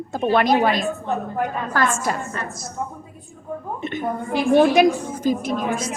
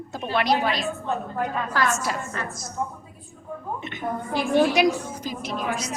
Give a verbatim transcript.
তারপর ওয়ানে ওয়ানে পাঁচটা। কখন থেকে শুরু করব? মোর দেন ফিফটিন ইয়ার্স।